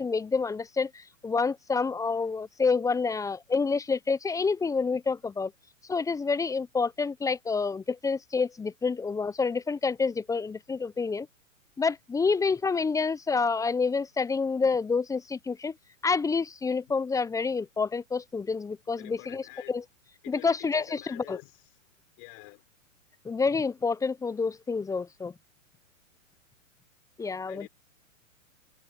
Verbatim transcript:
make them understand one some or say one uh, English literature, anything when we talk about. So it is very important, like uh, different states, different uh, sorry, different countries, different different opinion. But we being from Indians uh, and even studying the those institutions, I believe uniforms are very important for students because Very basically important, and students it will because it students used to bunk. encourages. Yeah, Very important for those things also. Yeah, and but